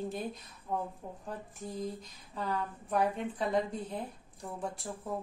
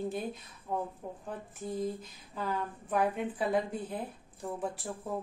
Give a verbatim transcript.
और बहुत ही vibrant colour भी है, तो बच्चों को